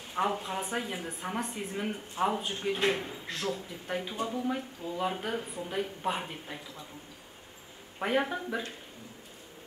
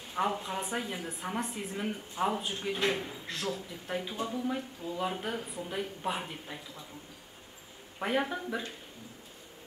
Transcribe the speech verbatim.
алып қараса, енді сана сезімін алып жүргенде жоқ деп те айтуға болмайды, оларды сондай бар деп те айтуға болмайды. Баяғы бір